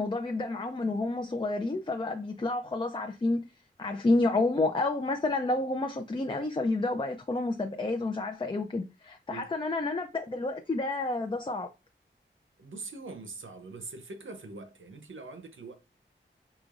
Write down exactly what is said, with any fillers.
الموضوع بيبدأ معاهم من وهم صغيرين، فبقى بيطلعوا خلاص عارفين عارفين يعوموا، او مثلا لو هم شاطرين قوي فبيبداوا بقى يدخلوا مسابقات ومش عارفه ايه وكده. فحاسه ان انا ان انا ابدا دلوقتي ده ده صعب. بصي، هو مش صعب، بس الفكرة في الوقت. يعني انت لو عندك الوقت